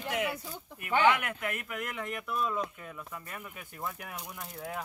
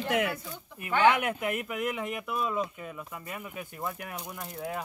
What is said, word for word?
Y vale, este, ahí pedirles ahí a todos los que lo están viendo que si igual tienen algunas ideas